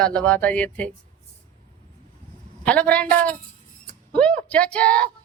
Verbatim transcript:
ਗੱਲਬਾਤ ਆ ਜੀ ਇੱਥੇ। ਹੈਲੋ ਫਰੈਂਡ ਚਾਚਾ